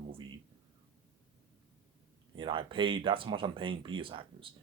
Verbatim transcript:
movie. You know, I paid, that's how much I'm paying P S actors.